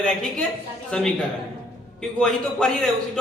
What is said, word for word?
रैखिक समीकरण, क्योंकि वही तो पढ़ ही रहे उसी